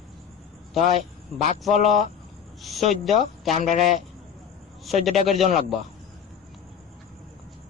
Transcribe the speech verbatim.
তাই ভাগফল চোদ্দ তে আমরা চোদ্দটা করে জন লাগবো